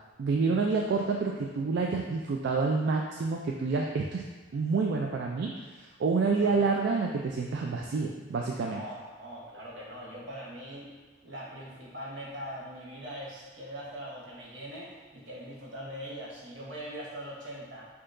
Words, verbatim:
vivir una vida corta, pero que tú la hayas disfrutado al máximo, que tú digas, esto es muy bueno para mí, o una vida larga en la que te sientas vacío, básicamente. No, no, claro que no. Yo, para mí, la principal meta de mi vida es querer hacer algo que me llene y querer disfrutar de ella. Si yo voy a vivir hasta los ochenta